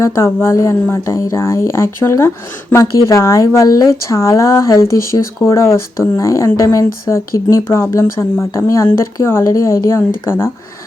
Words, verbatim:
తవ్వాలి అనమాట ఈ రాయి. యాక్చువల్గా మాకు ఈ రాయి వల్లే చాలా హెల్త్ ఇష్యూస్ కూడా వస్తున్నాయి, అంటే మీన్స్ కిడ్నీ ప్రాబ్లమ్స్ అనమాట. మీ అందరికీ ఆల్రెడీ ఐడియా ఉంది కదా.